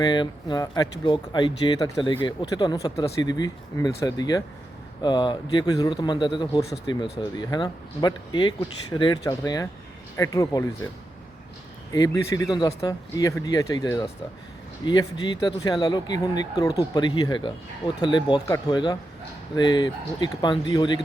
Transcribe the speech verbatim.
H block ਆਈ ਜੇ ਤੱਕ ਚਲੇ ਗਏ ਉੱਥੇ ਤੁਹਾਨੂੰ ਸੱਤਰ ਅੱਸੀ ਦੀ ਵੀ ਮਿਲ ਸਕਦੀ ਹੈ। ਜੇ ਕੋਈ ਜ਼ਰੂਰਤਮੰਦ ਹੈ ਤਾਂ ਹੋਰ ਸਸਤੀ ਮਿਲ ਸਕਦੀ ਹੈ ਨਾ। ਬਟ ਇਹ ਕੁਛ ਰੇਟ ਚੱਲ ਰਹੇ ਹੈ ਐਟਰੋਪੋਲਿਸ ਦੇ। ਏ ਬੀ ਸੀ ਡੀ ਤੁਹਾਨੂੰ ਦੱਸਤਾ, ਈ ਐਫ ਜੀ ਐਚ ਆਈ ਦਾ ਦੱਸਤਾ। ਈ ਐਫ ਜੀ ਤਾਂ ਤੁਸੀਂ ਐਂ ਲਾ ਲਓ ਕਿ ਹੁਣ ਇੱਕ ਕਰੋੜ ਤੋਂ ਉੱਪਰ ਹੀ ਹੈਗਾ, ਉਹ ਥੱਲੇ ਬਹੁਤ ਘੱਟ ਹੋਏਗਾ। ਅਤੇ ਇੱਕ ਪੰਜ ਦੀ ਹੋ ਜਾਏਗੀ,